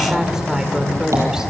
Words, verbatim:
satisfied both birders.